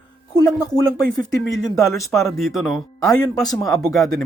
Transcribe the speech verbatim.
Kulang na kulang pa yung fifteen million dollars para dito, no? Ayon pa sa mga abogado ni